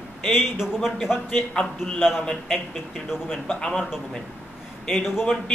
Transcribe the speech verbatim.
এই ডকুমেন্টটি হচ্ছে আব্দুল্লাহ নামের এক ব্যক্তির ডকুমেন্ট বা আমার ডকুমেন্ট। এই ডকুমেন্টটি